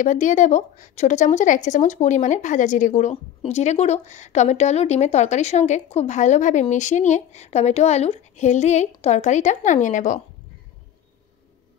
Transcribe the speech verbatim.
এবার দিয়ে দেব ছোটো চামচের এক চা চামচ পরিমাণের ভাজা জিরে গুঁড়ো। জিরে গুঁড়ো টমেটো আলুর ডিমের তরকারির সঙ্গে খুব ভালোভাবে মিশিয়ে নিয়ে টমেটো আলুর হেলদি এই তরকারিটা নামিয়ে নেব।